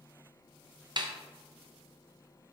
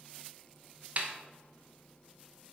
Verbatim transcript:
(no speech)